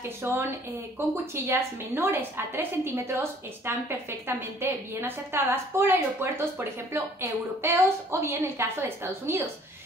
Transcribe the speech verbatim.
que son eh, con cuchillas menores a tres centímetros están perfectamente bien aceptadas por aeropuertos, por ejemplo, europeos o bien el caso de Estados Unidos.